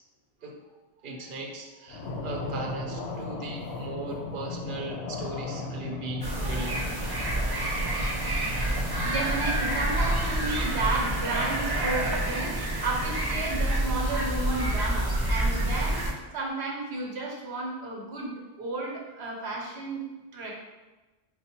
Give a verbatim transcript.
uh, ignites a carnage to the more personal stories Alibi telling. Gemini, Gemini movie that brands out to appreciate the smaller human dramas, and then sometimes you just want a good old uh, fashioned trek.